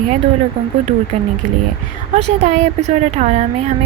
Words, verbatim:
है दो लोगों को दूर करने के लिए। और शायद आए एपिसोड अठारह में हमें